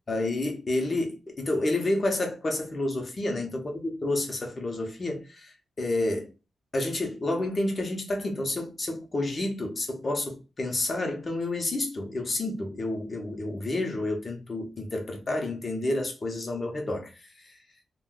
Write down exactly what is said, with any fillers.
Aí ele, então ele veio com essa com essa filosofia, né? Então quando ele trouxe essa filosofia, é, a gente logo entende que a gente está aqui. Então se eu, se eu cogito, se eu posso pensar, então eu existo, eu sinto, eu, eu, eu vejo, eu tento interpretar e entender as coisas ao meu redor.